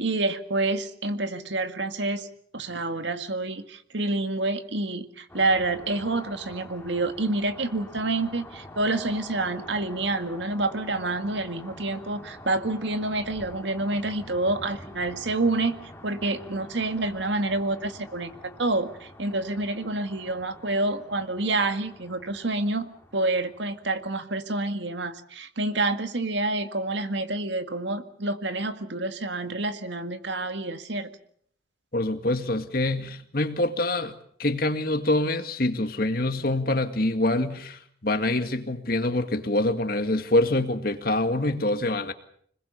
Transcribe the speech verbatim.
Y después empecé a estudiar francés, o sea, ahora soy trilingüe y la verdad es otro sueño cumplido. Y mira que justamente todos los sueños se van alineando, uno los va programando y al mismo tiempo va cumpliendo metas y va cumpliendo metas y todo al final se une porque, no sé, de alguna manera u otra se conecta todo. Entonces mira que con los idiomas puedo, cuando viaje, que es otro sueño, poder conectar con más personas y demás. Me encanta esa idea de cómo las metas y de cómo los planes a futuro se van relacionando en cada vida, ¿cierto? Por supuesto, es que no importa qué camino tomes, si tus sueños son para ti igual, van a irse cumpliendo porque tú vas a poner ese esfuerzo de cumplir cada uno y todos se van a